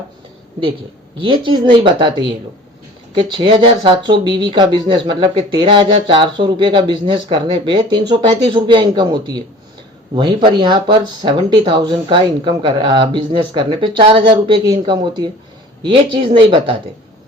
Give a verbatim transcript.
देखिए ये चीज नहीं बताते ये लोग कि छह हजार सात सौ बीवी का बिजनेस मतलब कि तेरह हजार चार सौ रुपये का बिजनेस करने पे तीन सौ पैंतीस रुपया इनकम होती है। वहीं पर यहाँ पर सेवेंटी थाउजेंड का इनकम कर बिजनेस करने पे चार हजार रुपये की इनकम होती है। ये चीज़ नहीं बताते।